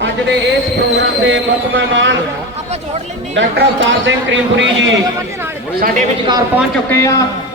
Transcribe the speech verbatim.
ਅੱਜ ਦੇ ਇਸ ਪ੍ਰੋਗਰਾਮ ਦੇ ਮੁੱਖ ਮਹਿਮਾਨ ਡਾਕਟਰ ਅਵਤਾਰ ਸਿੰਘ ਕਰੀਮਪੁਰੀ ਜੀ ਸਾਡੇ ਵਿਚਕਾਰ ਪਹੁੰਚ ਚੁੱਕੇ ਆ।